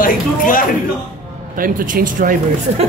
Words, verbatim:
My God! Time to change drivers.